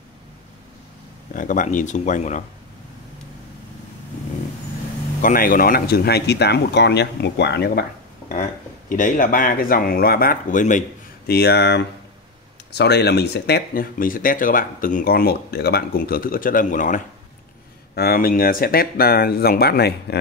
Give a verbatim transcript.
Đấy, các bạn nhìn xung quanh của nó. Con này của nó nặng chừng hai ki lô gam một con nhé, một quả nhé các bạn. Đấy. Thì đấy là ba cái dòng loa bass của bên mình. Thì uh, sau đây là mình sẽ test nhé, mình sẽ test cho các bạn từng con một để các bạn cùng thưởng thức chất âm của nó này. À, mình sẽ test uh, dòng bass này.